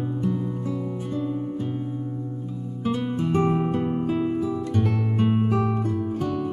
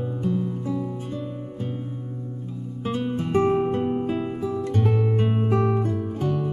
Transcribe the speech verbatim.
(no speech)